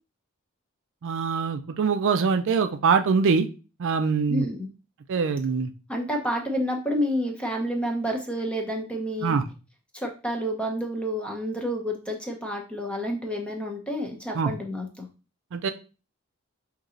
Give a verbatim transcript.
ఆహ్, కుటుంబం కోసం అంటే ఒక పాటుంది. ఆహ్, హ్మ్. హ్మ్. అంటే హ్మ్. అంటే ఆ పాట విన్నప్పుడు మీ ఫ్యామిలీ మెంబర్స్ లేదంటే మీ ఆ! చుట్టాలు, బంధువులు అందరూ గుర్తొచ్చే పాటలు అలాంటివేమైనా ఉంటే ఆ! చెప్పండి మాతో? అంటే